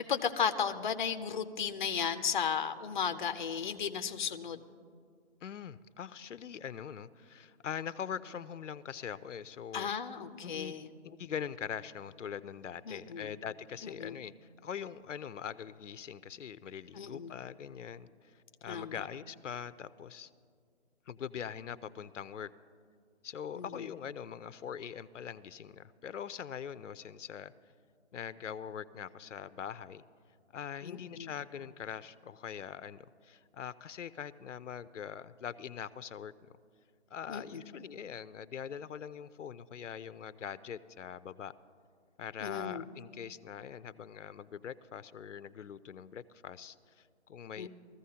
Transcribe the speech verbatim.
May pagkakataon ba na yung routine na 'yan sa umaga, eh, hindi nasusunod? Hmm, actually ano 'no, ah, naka-work from home lang kasi ako, eh. So, Ah, hindi okey. hindi gano'n ka-rush 'no, tulad nung dati. Eh, Mm, dati kasi ano, mm, eh, ako yung ano, maaga gigising kasi maliligo mm. pa ganyan, ah, Tama, mag-aayos pa tapos magbibiyahe na papuntang work. So, ako mm, yung ano, mga four A M pa lang gising na. Pero sa ngayon 'no, since, ah, nagwo-work nga ako sa bahay, ah, hindi na mm, siya gano'n ka-rush o kaya ano, ah, kasi kahit na mag, ah, log-in na ako sa work 'no, ah, mm, usually ayan, ah, dinadala ko lang yung phone o kaya yung, ah, gadget sa baba para in hmm, case na ayan habang, ah, magbe-breakfast or nagluluto ng breakfast kung may hmm.